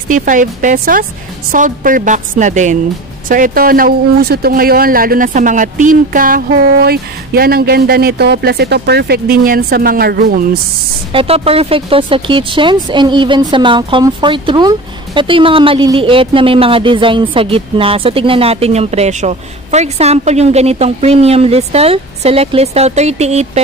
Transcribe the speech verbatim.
sixty-five pesos, sold per box na din. So ito, nauuso to ngayon, lalo na sa mga team kahoy. Yan, ang ganda nito. Plus ito, perfect din yan sa mga rooms. Ito, perfect to sa kitchens and even sa mga comfort room. Ito yung mga maliliit na may mga design sa gitna. So tignan natin yung presyo. For example, yung ganitong premium listal, select listal, thirty-eight pesos.